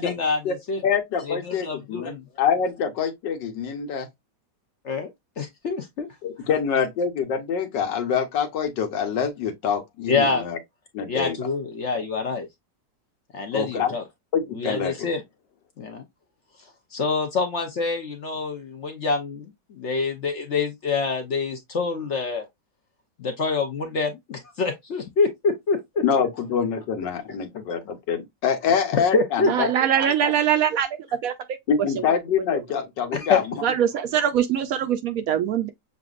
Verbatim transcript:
Think I said, I had to go take I had to go take it in the can you take it a day? I'll talk unless you talk. Yeah, yeah, true. Yeah, you are right. Unless you talk, we are the same. You know. So someone say, you know, when young, they they they uh, they stole the the toy of Munden. No, put on it and I make a better thing. La la la la la la la la la. Kalau saya guys no, saya guys no bita Munden.